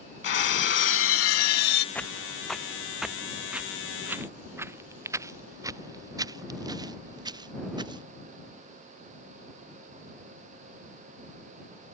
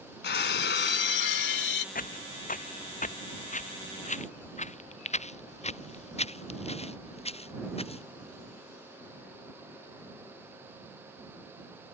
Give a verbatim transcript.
(no speech)